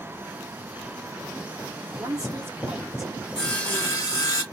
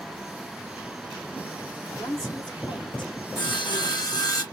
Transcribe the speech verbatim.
One smooth point.